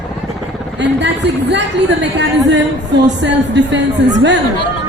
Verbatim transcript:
And that's exactly the mechanism for self-defense as well.